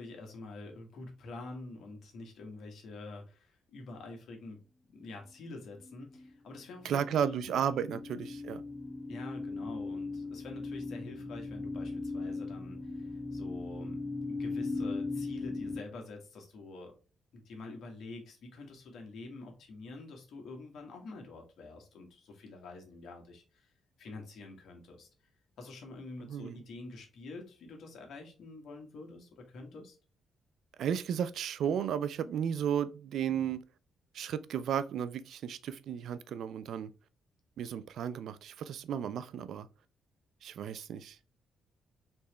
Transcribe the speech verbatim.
Erstmal gut planen und nicht irgendwelche übereifrigen, ja, Ziele setzen. Aber das wäre auf Klar, jeden klar, Fall durch Arbeit natürlich, ja. ja, genau. Und es wäre natürlich sehr hilfreich, wenn du beispielsweise dann so gewisse Ziele dir selber setzt, dass du dir mal überlegst, wie könntest du dein Leben optimieren, dass du irgendwann auch mal dort wärst und so viele Reisen im Jahr dich finanzieren könntest. Hast du schon mal irgendwie mit so Mhm. Ideen gespielt, wie du das erreichen wollen würdest oder könntest? Ehrlich gesagt schon, aber ich habe nie so den Schritt gewagt und dann wirklich den Stift in die Hand genommen und dann mir so 'n Plan gemacht. Ich wollte das immer mal machen, aber ich weiß nicht.